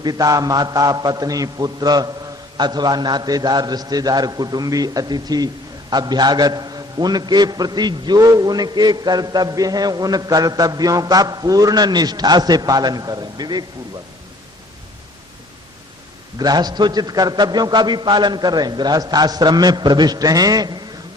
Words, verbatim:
पिता, माता, पत्नी, पुत्र अथवा नातेदार, रिश्तेदार, कुटुंबी, अतिथि, अभ्यागत, उनके प्रति जो उनके कर्तव्य हैं उन कर्तव्यों का पूर्ण निष्ठा से पालन करें, विवेक पूर्वक। गृहस्थोचित कर्तव्यों का भी पालन कर रहे हैं, गृहस्थाश्रम में प्रविष्ट हैं